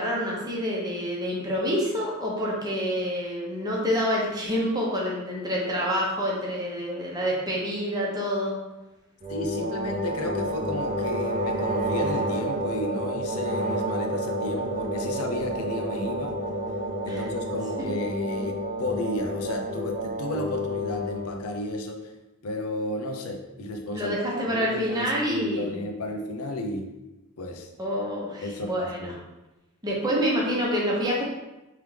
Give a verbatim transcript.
¿Agarraron así de de de improviso o porque no te daba el tiempo con el entre el trabajo, entre la despedida, todo? Sí, simplemente creo que fue como que me confié en el tiempo y no hice mis maletas a tiempo, porque sí sabía qué día me iba. Entonces, como Sí. que podía, o sea, tuve, te- tuve la oportunidad de empacar y eso, pero no sé, Lo irresponsable dejaste para el mía, final sí, lo y dejé para el final y pues oh, eso bueno. pasó. Después me imagino que en los viajes